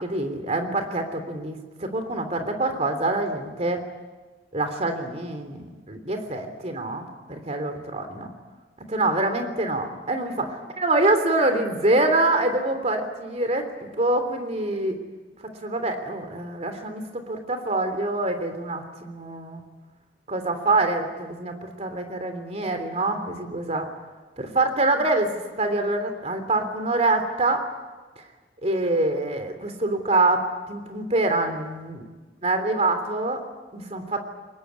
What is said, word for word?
Quindi è un parchetto, quindi se qualcuno perde qualcosa la gente lascia gli, gli effetti, no? Perché lo ritrovino. Ho detto no, veramente no. E lui mi fa, eh ma io sono di Zena e devo partire, tipo, quindi faccio, vabbè, oh, eh, lasciami sto portafoglio e vedo un attimo cosa fare, perché bisogna portarlo ai carabinieri, no? Così cosa. Per fartela breve si sta lì al, al parco un'oretta e questo Luca Pimpumpera è arrivato, mi sono fatto